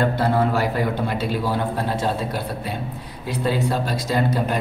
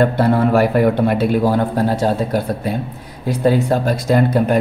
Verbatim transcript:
Turn on wifi automatically on off करना चाहते कर सकते हैं। इस तरीके से आप एक्सटेंड कंपेरेटिव